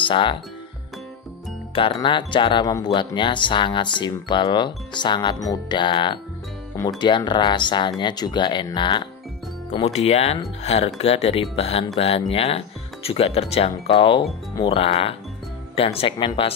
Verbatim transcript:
karena cara membuatnya sangat simpel, sangat mudah, kemudian rasanya juga enak, kemudian harga dari bahan-bahannya juga terjangkau, murah, dan segmen pasar